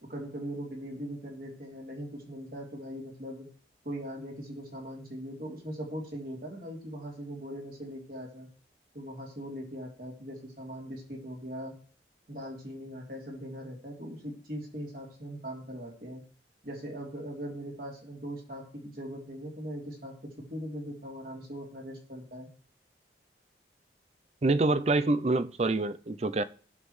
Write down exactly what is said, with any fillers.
तो कभी-कभी वो डिलीवरी भी कर देते हैं, नहीं कुछ मिलता है तो भाई मतलब कोई आ गया, किसी को सामान चाहिए तो उसमें सपोर्ट चाहिए होता है ना भाई कि वहाँ से वो बोरे में से लेके आ जा, तो वहाँ से वो लेके आता है। तो जैसे सामान बिस्किट हो गया, दाल-चीनी, आटा ये सब देना रहता है, तो उसी चीज़ के हिसाब से हम काम करवाते हैं। जैसे अग अगर मेरे पास दो स्टाफ की ज़रूरत नहीं है, तो मैं एक स्टाफ को छुट्टी भी दे देता हूँ, आराम से वो अपना रेस्ट करता है। नहीं तो वर्क लाइफ मतलब सॉरी मैं जो क्या